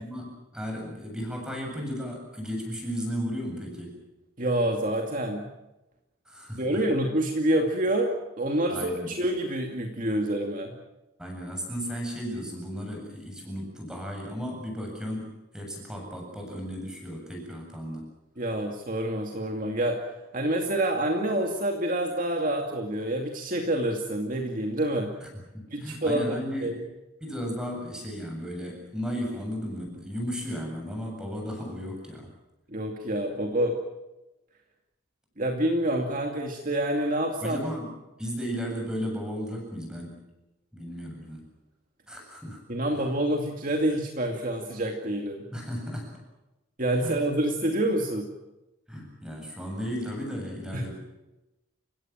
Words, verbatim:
Ama eğer bir hata yapınca da geçmişi yüzüne vuruyor mu peki? Ya zaten. Diyorum ya unutmuş gibi yapıyor. Onları sonra Aynen. çığ gibi yüklüyor üzerime. Aynen. Aslında sen şey diyorsun, bunları hiç unuttu daha iyi ama bir bakıyorsun hepsi pat pat pat önüne düşüyor tek bir hatanla. Ya sorma sorma. Ya hani mesela anne olsa biraz daha rahat oluyor. Ya bir çiçek alırsın ne bileyim değil mi? Bir Aynen, çikolata. anne biraz daha şey yani, böyle naif, anladın mı? Yumuşuyor hemen ama babada o yok ya. Yok ya baba. Ya bilmiyorum kanka işte yani ne yapsam. Acaba biz de ileride böyle baba olacak mıyız, ben bilmiyorum yani. İnan baba olma fikrine de hiç ben şu an sıcak değilim. Yani sen hazır hissediyor musun? Yani şu an değil tabii de ileride.